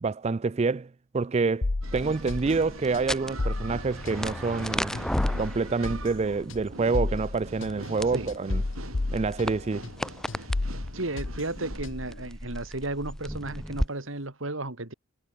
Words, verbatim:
bastante fiel, porque tengo entendido que hay algunos personajes que no son completamente de, del juego o que no aparecían en el juego, sí. pero en, en la serie sí. Sí, fíjate que en, en la serie hay algunos personajes que no aparecen en los juegos, aunque